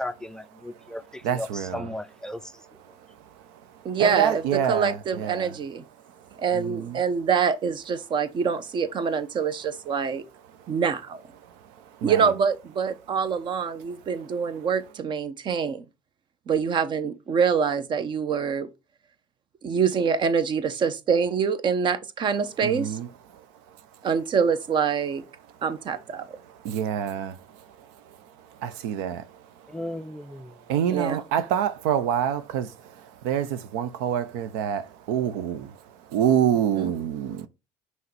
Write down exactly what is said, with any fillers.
talking like maybe you're picking That's up real. someone else's And Yeah, that, it's the yeah, collective yeah. energy. And hmm and that is just like you don't see it coming until it's just like now. You know, Right. but but all along you've been doing work to maintain, but you haven't realized that you were using your energy to sustain you in that kind of space hmm until it's like I'm tapped out. Yeah, I see that. Mm. And you Yeah. know, I thought for a while, because there's this one coworker that, ooh, Mm. ooh,